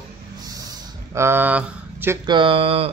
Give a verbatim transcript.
À, chiếc uh,